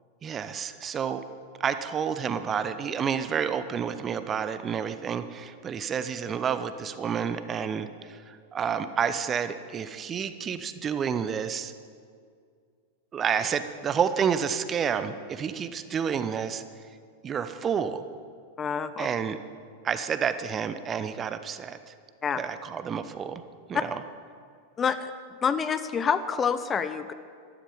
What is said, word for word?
Yes. So I told him about it. He, I mean, he's very open with me about it and everything, but he says he's in love with this woman. And um, I said, if he keeps doing this, like I said, the whole thing is a scam. If he keeps doing this, you're a fool. Uh-huh. And I said that to him, and he got upset Yeah. that I called him a fool, you know? Let, let me ask you, how close are you